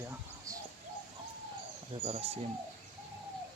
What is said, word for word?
Ya, ada tarasim.